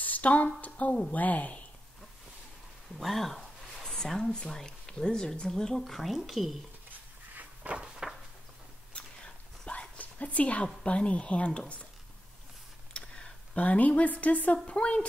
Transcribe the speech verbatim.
stomped away. Well, sounds like Blizzard's a little cranky. But let's see how Bunny handles it. Bunny was disappointed